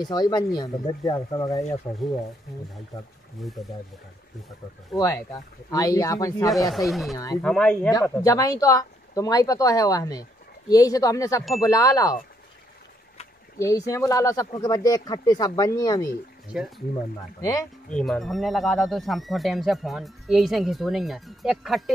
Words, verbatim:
Sorry banyak. Berbeda sama kayak Sahua. Halkat muy pada dekat. वो है का आई अपन सब ऐसे ही नहीं आए हमारी है पता जमाई तो तुम्हारी पता है वो हमें यही से तो हमने सबको बुला लाओ यही से बुला लो सबको के बच्चे इकट्ठे सब बनी हमें ईमानदार हैं ईमान हमने लगा था तो सबको टाइम से फोन यही से घिसो नहीं है इकट्ठे